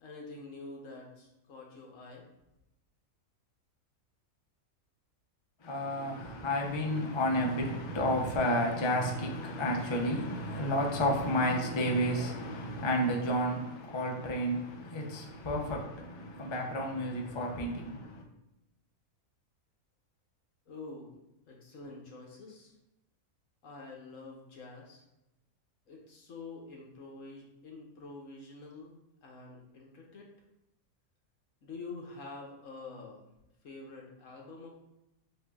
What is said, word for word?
Anything new that's caught your eye? Uh, I've been on a bit of a jazz kick actually. Lots of Miles Davis and John Coltrane. It's perfect background music for painting. Oh, excellent choices. I love jazz. It's so improvis- improvisational and intricate. Do you have a favorite album?